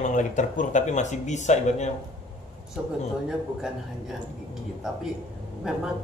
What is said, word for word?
memang lagi terpuruk tapi masih bisa ibaratnya. Sebetulnya hmm. bukan hanya gigi, tapi memang